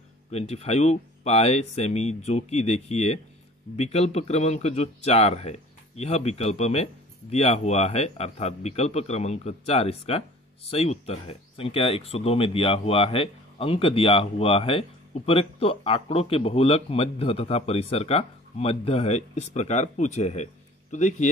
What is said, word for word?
Twenty five pi semi, जो कि देखिए विकल्प क्रमांक जो चार है यह विकल्प में दिया हुआ है, अर्थात विकल्प क्रमांक चार इसका सही उत्तर है। संख्या एक सौ दो में दिया हुआ है, अंक दिया हुआ है, उपरोक्त तो आंकड़ों के बहुलक मध्य तथा परिसर का मध्य है, इस प्रकार पूछे है। तो देखिए